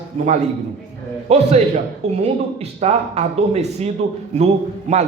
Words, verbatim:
no maligno. Ou seja, o mundo está adormecido no maligno.